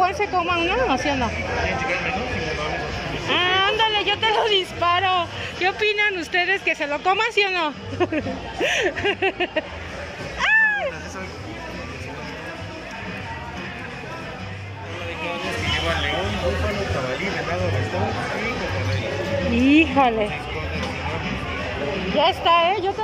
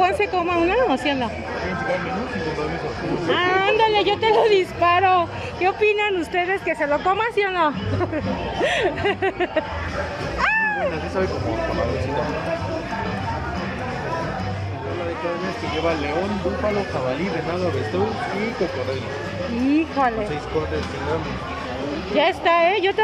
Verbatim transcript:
Se coma una, no, ¿sí o no? Ah, ándale, yo te lo disparo. ¿Qué opinan ustedes? ¿Que se lo coma, sí o no? Que lleva león, búfalo, jabalí, venado, avestruz y cocodrilo. Híjole. Ya está, ¿eh? Yo te